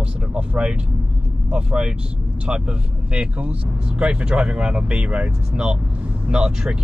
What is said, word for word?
sort of off-road off-road type of vehicles. It's great for driving around on B roads. It's not not a tricky